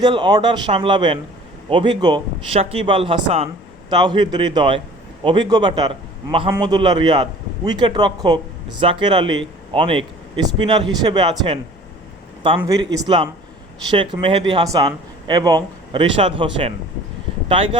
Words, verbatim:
Middle order সামলাবেন অভিজ্ঞ সাকিব আল হাসান, তাওহিদ হৃদয়, অভিজ্ঞ batter Mahmudullah Riyad, wicket রক্ষক জাকের আলী অনেক, স্পিনার হিসেবে আছেন তানভীর ইসলাম, শেখ মেহেদি হাসান এবং রিশাদ হোসেন। টাইগার